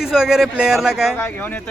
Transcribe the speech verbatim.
वगैरे प्लेयरला काय घेऊन येतो